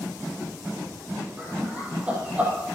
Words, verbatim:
(no speech)